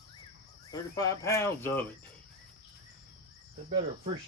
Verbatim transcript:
thirty-five pounds of it. They better appreciate